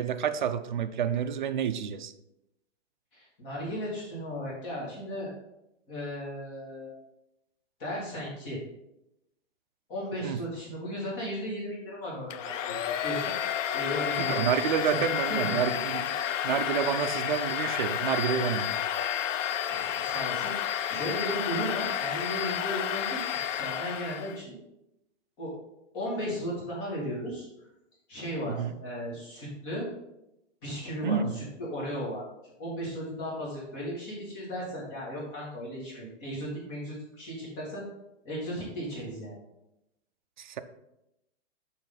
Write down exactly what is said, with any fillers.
Evde kaç saat oturmayı planlıyoruz ve ne içeceğiz? Nargile tütünü olarak ya şimdi eee, dersen ki on beş Hıh. yıl şimdi bugün zaten yüzde yirmi indirim var bu arada nargilede. Girdim uygulamayı Ya, gördüm. nargile zaten bilmiyorum. Nar nargile bana sizden bugün şey, nargileyi ben aldım. Sağ olsun. Şöyle bir ürün var. Nargile yüzde yirmi olduğu için yani ben genelde içmiyorum. O on beş zloty daha veriyoruz. Şey Hı var. hı. eee, sütlü bisküvi var. Hımm. Sütlü Oreo var. on beş zloty daha fazla böyle bir şey de içeriz dersen ya yok kanka öyle içmeyelim. Egzotik megzotik bir şey içecek dersen egzotik de içeriz yani. Se